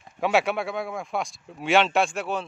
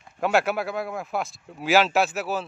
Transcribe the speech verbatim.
Come back, come back, come back, come back, fast. We can't touch the cone.